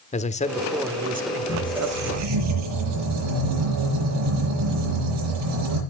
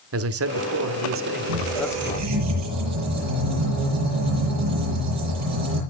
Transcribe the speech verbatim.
As I said before, he was getting close to us.